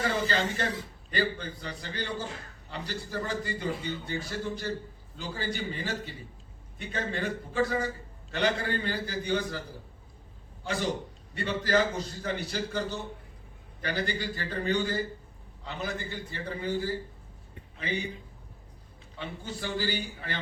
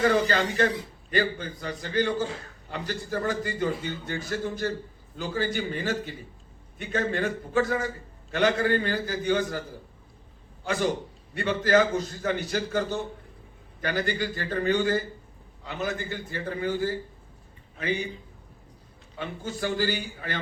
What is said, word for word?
की आम्ही काय हे सगळे लोक आमच्या चित्रपटात दीडशे दोनशे लोकांची मेहनत केली, ती काय मेहनत फुकट जाणार? कलाकारांनी मेहनत केली दिवस रात्र। असो, मी फक्त या गोष्टीचा निषेध करतो। त्यांना देखील थिएटर मिळू दे, आम्हाला देखील थिएटर मिळू दे। आणि अंकुश चौधरी आणि